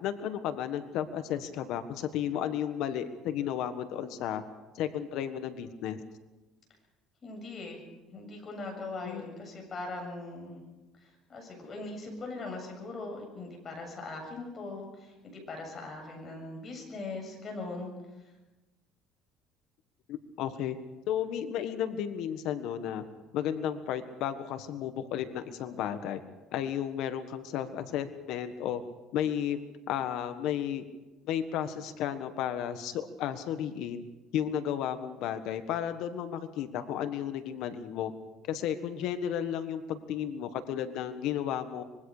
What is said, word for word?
Nag-ano ka ba, nag-self-assess ka ba kung sa tingin mo ano yung mali na ginawa mo doon sa second try mo na business? Hindi, eh. Hindi ko nagawa yun kasi parang, ah, sigu iniisip ko na lang na siguro hindi para sa akin 'to, hindi para sa akin ang business, gano'n. Okey. So, mi mainam din minsan 'no, na magandang part bago ka sumubok ulit ng isang bagay ay yung meron kang self-assessment o may, ah, may may process ka 'no, para su ah, suriin yung nagawa mong bagay para dun mo makikita kung ano yung naging mali mo. Kasi kung general lang yung pagtingin mo katulad ng ginawa mo